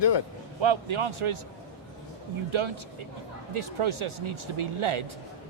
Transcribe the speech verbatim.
do it? Well, the answer is you don't. This process needs to be led